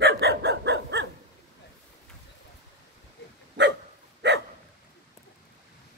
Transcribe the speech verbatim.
(no speech)